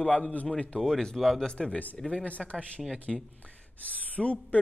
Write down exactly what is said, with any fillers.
do lado dos monitores, do lado das T Vs. Ele vem nessa caixinha aqui, super